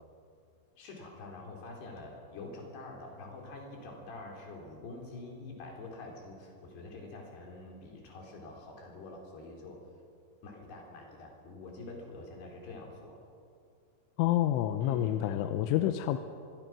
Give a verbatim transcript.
市场上，然后发现了有整袋的，然后它一整袋是五公斤，一百多泰铢，我觉得这个价钱比超市的好看多了，所以就买一袋买一袋。我基本土豆现在是这样做。哦，那明白了。我觉得差不